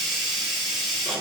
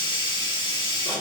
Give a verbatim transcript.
(no speech)